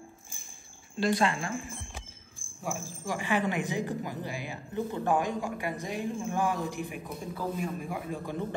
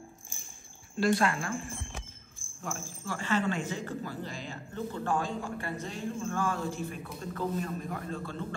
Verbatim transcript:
Đơn giản lắm. Gọi gọi hai con này dễ cực mọi người ạ. Lúc nó đói gọi càng dễ, lúc nó lo rồi thì phải có cần câu mèo mới gọi được, còn lúc